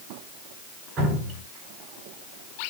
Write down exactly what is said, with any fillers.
(no speech)